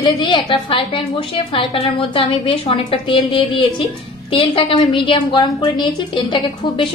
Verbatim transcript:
তেলে দিয়ে একটা ফ্রাই প্যান বসিয়ে ফ্রাই প্যানের মধ্যে আমি বেশ অনেকটা তেল দিয়ে দিয়েছি। তেলটাকে আমি মিডিয়াম গরম করে নিয়েছি। তেলটাকে খুব বেশি